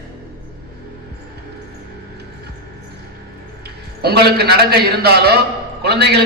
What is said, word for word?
உங்களுக்கு நடக்க இருந்தாலோ குழந்தைகளுக்கு